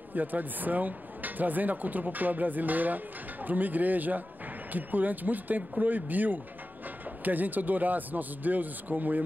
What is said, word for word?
e a tradição, trazendo a cultura popular brasileira para uma igreja que durante muito tempo proibiu que a gente adorasse nossos deuses como